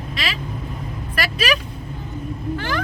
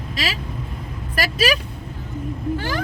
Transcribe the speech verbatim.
ഏ സെറ്റ്